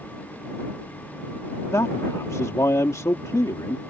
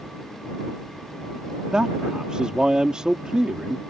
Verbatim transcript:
That perhaps is why I'm so clear in